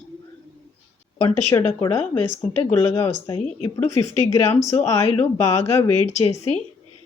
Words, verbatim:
వంట సోడా కూడా వేసుకుంటే గుల్లగా వస్తాయి. ఇప్పుడు ఫిఫ్టీ గ్రామ్స్ ఆయిల్ బాగా వేడి చేసి